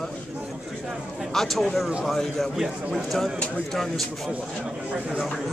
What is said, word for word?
I told everybody that we've, we've done we've done this before. You know.